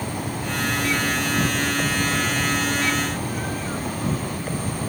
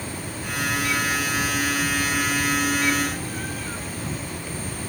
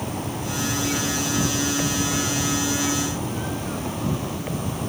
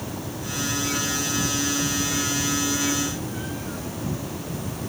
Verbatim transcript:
(no speech)